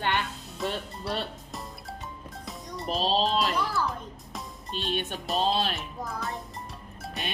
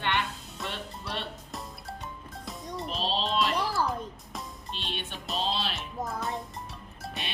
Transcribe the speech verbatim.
Jack, but, but, boy. Boy. He is a boy. Boy.